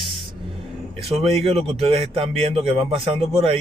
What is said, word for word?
Esos vehículos que ustedes están viendo que van pasando por ahí